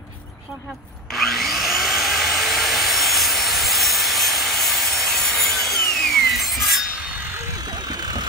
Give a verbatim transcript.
I'll have